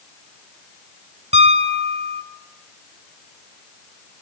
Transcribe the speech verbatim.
(no speech)